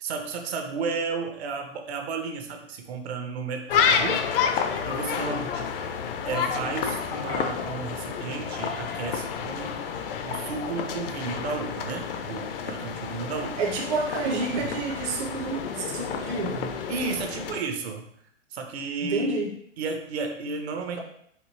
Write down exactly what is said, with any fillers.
Sabe, só que sabe, o é, é, a, é a bolinha, sabe? Que se compra no mercado. Então você é, faz um recipiente, aquece o suco com vinho da uva, né? Da uva. É tipo a canjica de, de suco de uva. Isso, é tipo isso. Só que... Entendi. E, é, e, é, e normalmente...